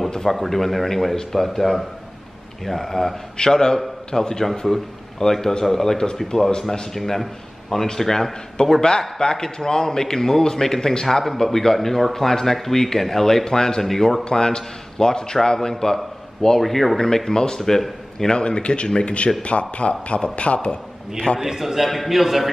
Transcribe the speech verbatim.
what the fuck we're doing there anyways. But uh, yeah, uh, shout out to Healthy Junk Food. I like those. I, I like those people. I was messaging them on Instagram. But we're back, back in Toronto, making moves, making things happen. But we got New York plans next week, and L A plans, and New York plans. Lots of traveling. But while we're here, we're gonna make the most of it. You know, in the kitchen, making shit pop, pop, papa, papa. Papa. These those epic meals every